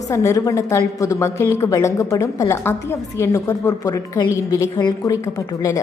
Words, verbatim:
நிறுவனத்தால் பொதுமக்களுக்கு வழங்கப்படும் பல அத்தியாவசிய நுகர்வோர் பொருட்களின் விலைகள் குறைக்கப்பட்டுள்ளன.